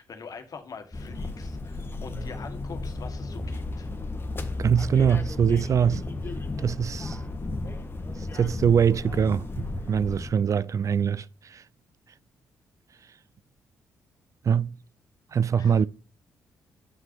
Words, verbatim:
Wenn du einfach mal fliegst und dir anguckst, was es so gibt. Ganz genau, so sieht's aus. Das ist that's the way to go, wie man so schön sagt im Englisch. Ja, einfach mal